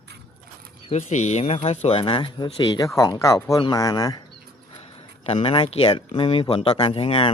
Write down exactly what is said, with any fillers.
ชุดสีไม่ค่อยสวยนะชุดสีเจ้าของเก่าพ่นมานะแต่ไม่น่าเกลียดไม่มีผลต่อการใช้งาน